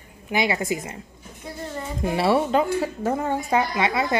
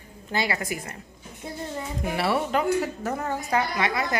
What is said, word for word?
Now you got the seasoning. No, don't put, don't, no, stop. Like, like that.